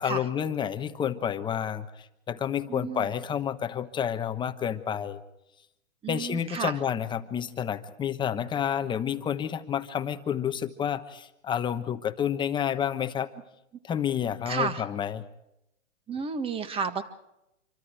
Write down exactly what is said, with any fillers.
อาค่รมะ ณ์เรื่องไหนที่ควรปล่อยวาง แล้วก็ไม่อืควรปล่อยให้ม เข้ามากระทบใจเรามากเกินไป อืในชม ีวิตปคระ่จะ ำวันน่ะครับ มีสถาน มีสถานการณ์ หรือมีคนที่ ท มักทำให้คุณรู้สึกว่า อารมณ์ถูกกระตุ้นได้ง่ายบ้างไหมครับ? ถ้ามีอยากเล่าคให่้ฟัะ งไหม? อืม มีค่ะ บาง